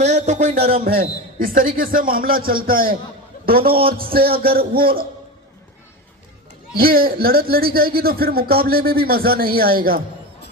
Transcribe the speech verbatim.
है तो कोई नरम है, इस तरीके से मामला चलता है। दोनों ओर से अगर वो ये लड़त लड़ी जाएगी तो फिर मुकाबले में भी मजा नहीं आएगा।